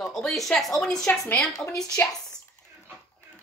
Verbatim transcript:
Open his chest. Open his chest, man. Open his chest.